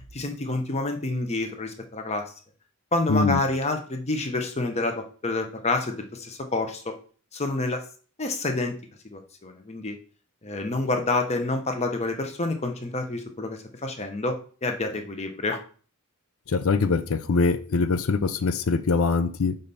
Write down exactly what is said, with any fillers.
ti senti continuamente indietro rispetto alla classe, quando Mh. magari altre dieci persone della tua della tua classe e del tuo stesso corso sono nella stessa identica situazione. Quindi, ehm, non guardate non parlate con le persone, concentratevi su quello che state facendo e abbiate equilibrio. Certo, anche perché come delle persone possono essere più avanti